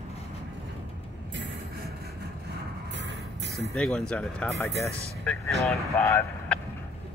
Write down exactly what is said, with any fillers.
Some big ones on the top, I guess. sixty-one five.